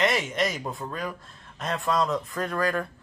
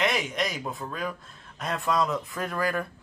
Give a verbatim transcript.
Hey, hey, but for real, I have found a refrigerator